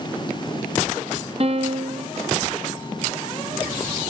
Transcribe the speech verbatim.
(no speech)